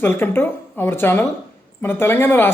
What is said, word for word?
Welcome to our channel. మన తెలంగాణ